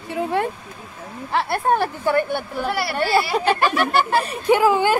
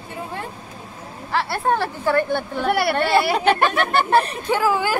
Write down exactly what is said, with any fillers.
Quiero ver. Ah, esa es la que lagi lagi. Quiero ver.